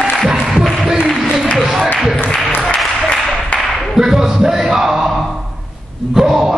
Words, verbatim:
That put things in perspective. Because they are God.